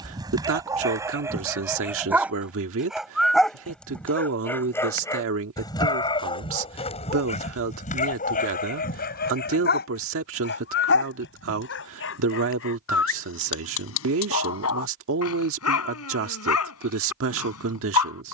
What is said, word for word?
The tactile counter-sensations were vivid. I had to go on with the staring at both arms, both held near together, until the perception had crowded out the rival touch sensation. Variation must always be adjusted to the special conditions.